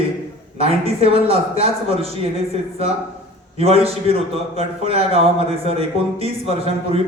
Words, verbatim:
ninety seven ला त्याच वर्षी एन एस एसचा हिवाळी शिबिर होतं कडफळ या गावामध्ये सर एकोणतीस वर्षांपूर्वी